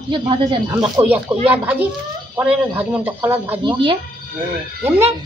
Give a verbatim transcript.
ইয়াত ভাজা যায় আমরা কইয়া কইয়া ভাজি পরে ভাজমন তো খলাত ভাজমু দিয়ে এমনে